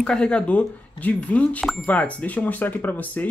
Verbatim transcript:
um carregador de vinte watts. Deixa eu mostrar aqui para vocês.